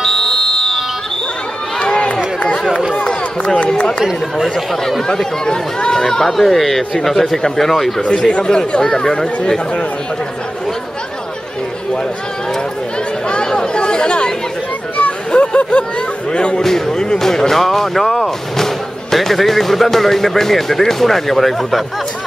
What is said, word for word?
O sea, el empate le favorece a Ferro. El empate es campeón. El empate, sí, no sé si es campeón hoy, pero... Sí, sí, campeón hoy. ¿Hoy campeón hoy? Sí, sí. Campeón hoy, el empate es campeón. Sí, jugar a me voy a morir, hoy me muero. No, no. Tenés que seguir disfrutando los Independientes. Tenés un año para disfrutar.